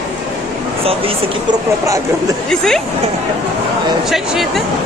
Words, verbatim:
Só vi isso aqui por propaganda. Isso aí? É. Cheio de gente, né?